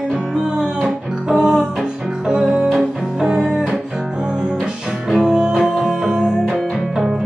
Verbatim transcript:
(no speech)